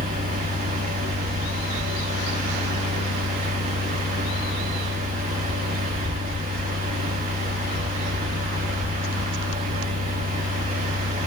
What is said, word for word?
(no speech)